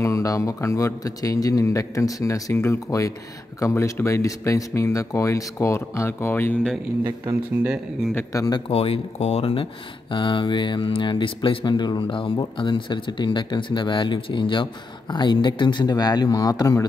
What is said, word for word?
ഉണ്ടാകുമ്പോൾ convert the change in inductance in a single coil accomplished by displacing the coil's core. ആ കോയിലിൻ്റെ ഇൻഡക്റ്റൻസിൻ്റെ ഇൻഡക്ടറിൻ്റെ coil കോറിന് ഡിസ്പ്ലേസ്മെൻറ്റുകൾ ഉണ്ടാകുമ്പോൾ അതനുസരിച്ചിട്ട് ഇൻഡക്റ്റൻസിൻ്റെ value change ആവും. ആ ഇൻഡക്റ്റൻസിൻ്റെ വാല്യൂ മാത്രം എടുത്ത്